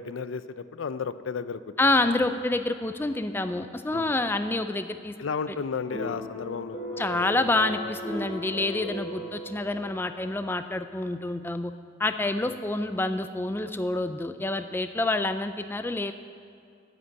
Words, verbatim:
Dinner చేసేటప్పుడు అందరూ ఒకటే దగ్గర ఆ! కూర్చొని అందరూ తింటారు. ఒకటే దగ్గర కూర్చొని తింటాము. సో, హ్మ్. అన్నీ ఒక దగ్గర ఎలా తీసుకొచ్చి పెట్ ఉంటుందండి ఆ సందర్భంలో మరి? చాలా బా అనిపిస్తుందండి. లేదు ఏదైనా గుర్తొచ్చినా గాని మనం ఆ టైంలో మాట్లాడుకుంటూ ఉంటాము. ఆ టైంలో ఫోన్‌లు బంద్, ఫోనులు చూడొద్దు. ఎవరి ప్లేట్‌లో వాళ్ళు అన్నం తిన్నారు. లే